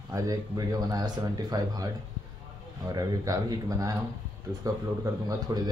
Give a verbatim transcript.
आज एक वीडियो बनाया सेवेंटी फाइव हार्ड और अभी काफ़ी हिट बनाया हूँ, तो उसको अपलोड कर दूंगा थोड़ी देर